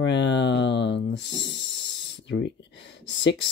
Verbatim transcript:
around three, six